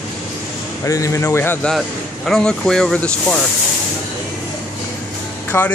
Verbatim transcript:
I didn't even know we had that. I don't look way over this far. Caught